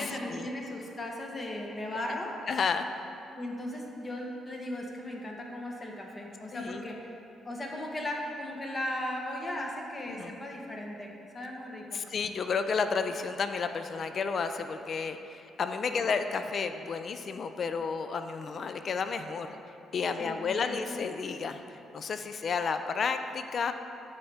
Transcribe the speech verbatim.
Tiene sus tazas de de barro. Ajá. Y entonces yo le digo: "Es que me encanta cómo hace el café". O sea, Sí. porque, o sea, como que la como que la olla hace que Ujú. sepa diferente, sabe muy rico. Sí, yo creo que la tradición también, la persona que lo hace, porque a mí me queda el café buenísimo, pero a mi mamá le queda mejor, y a mi Sí, abuela ni se diga. No sé si sea la práctica